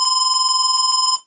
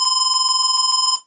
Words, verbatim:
(no speech)